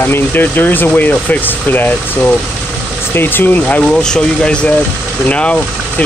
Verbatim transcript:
I mean, there, there is a way to fix for that, so stay tuned. I will show you guys that. For now,